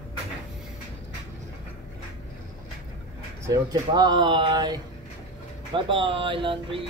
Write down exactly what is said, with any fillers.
Say okay, bye. Bye bye, laundry.